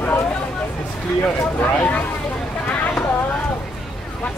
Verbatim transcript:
It's clear and bright.